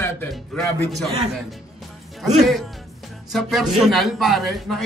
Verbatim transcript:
natin, rabbit chunk din. Kasi sa personal, pare,